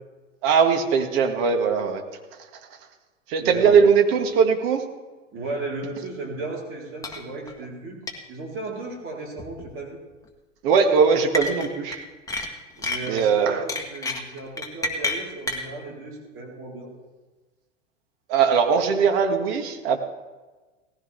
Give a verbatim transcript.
Ah oui, Space Jam, ouais, voilà, ouais. Tu- T'aimes bien les Looney Tunes, toi, du coup? Ouais, les Looney Tunes, j'aime bien Space Jam, c'est vrai que je l'ai vu. Ils ont fait un deux, je crois, récemment, que j'ai pas vu. Ouais, ouais, ouais, j'ai pas vu non plus. Mais Mais euh, c'est euh, vrai que moi, j'ai j'ai un peu peur d'y aller, parce qu'en général, les deux, ils sont quand même moins bien. ah, alors en général, oui.